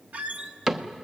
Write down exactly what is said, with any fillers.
(no speech)